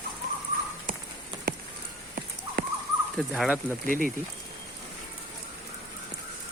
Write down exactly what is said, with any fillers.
तर झाडात लपलेली ती.